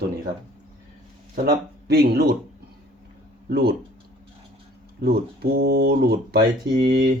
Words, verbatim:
ตัวนี้ครับสำหรับวิ่งลูดลูดลูดปูลูดไปที่